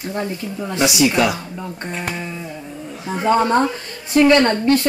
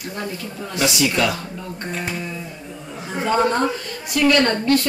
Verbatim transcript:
Ngala l'équipe de la Sika. Donc, euh, Singa na biso